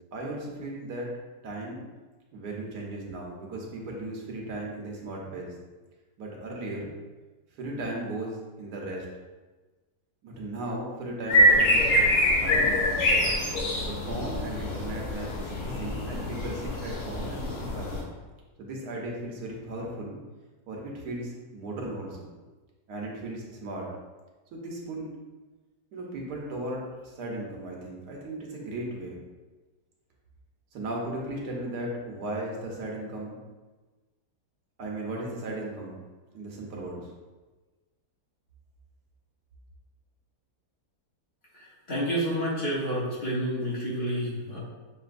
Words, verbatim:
I also feel that time value changes now because people use free time in a smart ways. But earlier, free time goes in the rest. But now, free time goes in the work. So phone and internet life is easy and people sit at home and scroll. So this idea feels very powerful, or it feels modern also, and it feels smart. So this pull, you know, people toward side income. I think. I think it is a great way. So now, could you please tell me that why is the side income? I mean, what is the side income in the simple words? Thank you so much uh, for explaining beautifully. Uh,